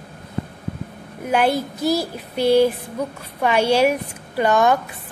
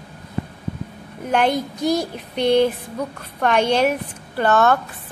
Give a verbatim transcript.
Likey Facebook files clock